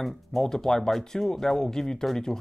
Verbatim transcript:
multiply by two, that will give you thirty-two